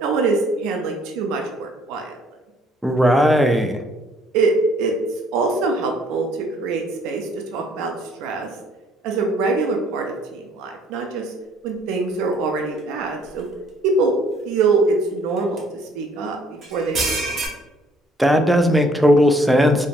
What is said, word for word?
No one is handling too much work quietly. Right. It it's also helpful to create space to talk about stress as a regular part of team life, not just when things are already bad, so people feel it's normal to speak up before they feel. That does make total sense.